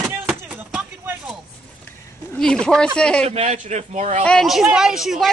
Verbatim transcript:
the news too. The fucking Wiggles. You poor thing. Just imagine if more alcohol. And she's white. She's white.